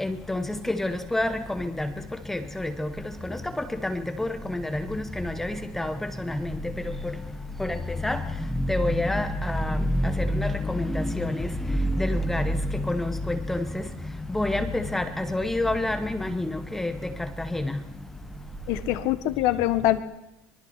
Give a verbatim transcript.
Entonces, que yo los pueda recomendar, pues porque, sobre todo que los conozca, porque también te puedo recomendar algunos que no haya visitado personalmente, pero por, por empezar te voy a, a hacer unas recomendaciones de lugares que conozco. Entonces voy a empezar. ¿Has oído hablar, me imagino, que de Cartagena? Es que justo te iba a preguntar